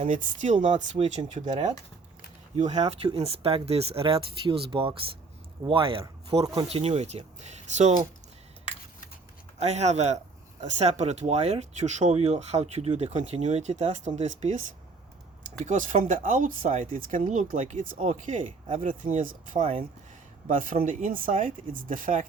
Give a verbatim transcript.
and it's still not switching to the red, you have to inspect this red fuse box wire for continuity. So I have a, a separate wire to show you how to do the continuity test on this piece, because from the outside it can look like it's okay, everything is fine, but from the inside it's defective.